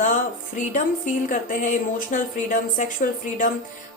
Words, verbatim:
freedom feel करते हैं, emotional freedom, sexual freedom,